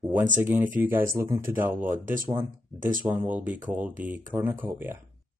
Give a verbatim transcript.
Once again, if you guys looking to download this one, this one will be called the Cornucopia.